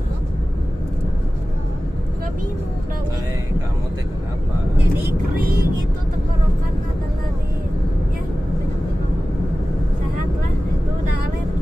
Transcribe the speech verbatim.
Nggak minum daun. Eh, kamu teh kenapa? Jadi kering itu tenggorokan kata Larin. Ya, minum-minum. Sehat lah, itu udah alergi.